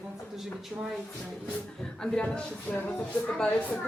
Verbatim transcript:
Це дуже відчувається, і Андріана щаслива. Завжди питається,